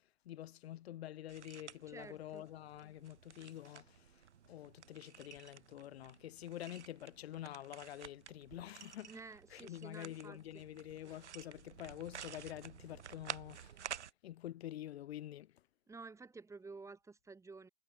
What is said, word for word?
di posti molto belli da vedere, tipo il Lago Certo. Rosa, che è molto figo, o tutte le cittadine là intorno, che sicuramente Barcellona la pagate il triplo, Eh, sì, quindi sì, no, magari vi conviene infatti. vedere qualcosa, perché poi agosto capirai tutti partono in quel periodo, quindi No, infatti è proprio alta stagione.